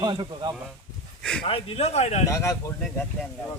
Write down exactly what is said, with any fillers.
काय दिलं काय डायरेक्ट फोडणे घातल्या